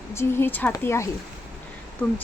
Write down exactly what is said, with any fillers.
जी ही छाती आहे तुमची